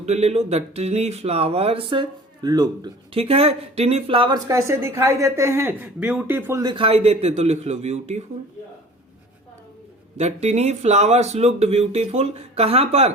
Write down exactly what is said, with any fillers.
ले लो, the टिनी flowers looked. ठीक है, टिनी फ्लावर्स कैसे दिखाई देते हैं? ब्यूटीफुल दिखाई देते हैं, तो लिख लो beautiful. The टिनी flowers looked beautiful. कहां पर?